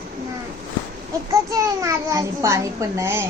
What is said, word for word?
पाणी पण नाही.